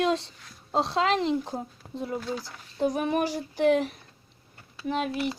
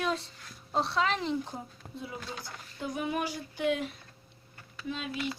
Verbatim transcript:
ось охайненько зробити, то ви можете навіть